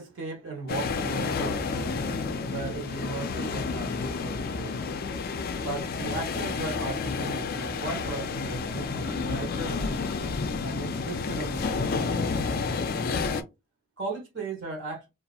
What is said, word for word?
escaped and walked to the church, where the demons were. But the actors were asking what person and insisted on college plays are act